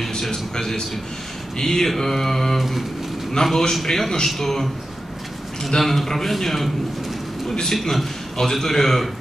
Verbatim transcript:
в сельском хозяйстве. И э, нам было очень приятно, что данное направление, ну, действительно, аудитория